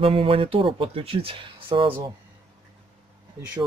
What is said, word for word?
одному монитору подключить сразу еще